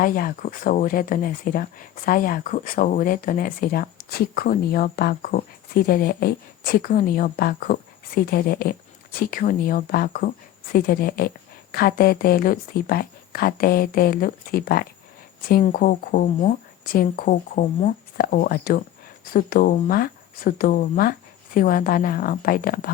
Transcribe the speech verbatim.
ယာခုစောတဲ့တွန်းတဲ့စီတော့ဇာယာခုစောတဲ့တွန်းတဲ့စီတော့ချီခုနီယောပါခုစီတဲ့အိချီခုနီယောပါခုစီတဲ့အိချီခုနီယောပါခုစီတဲ့အိခါတဲတဲလို့စီပိုက်ခါတဲတဲလို့စီပိုက်ချင်းခိုခိုမချင်းခိုခိုမစောအတုစုတိုမစုတိုမစီဝန္ဒနာအောင်ပိုက်တဲ့